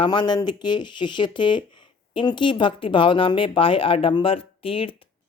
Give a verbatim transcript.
रामानंद के शिष्य थे। इनकी भक्ति भावना में बाह्य आडंबर, तीर्थ